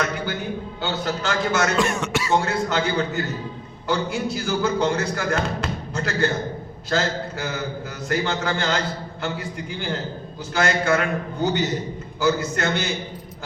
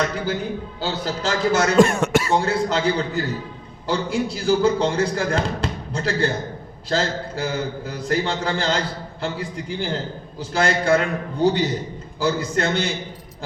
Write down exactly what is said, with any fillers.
Party बनी और सत्ता के बारे में कांग्रेस आगे बढ़ती रही और इन चीज़ों पर कांग्रेस का ध्यान भटक गया। शायद आ, आ, सही मात्रा में आज हम इस स्थिति में हैं, उसका एक कारण वो भी है और इससे हमें